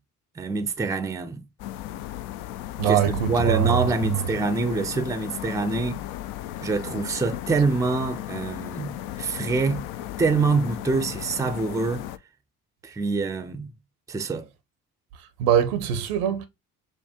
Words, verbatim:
euh, méditerranéenne. Que Ah, ce écoute, soit le nord de la euh, Méditerranée ou le sud de la Méditerranée, je trouve ça tellement euh, frais, tellement goûteux, c'est savoureux. Puis, euh, c'est ça. bah écoute, c'est sûr, hein.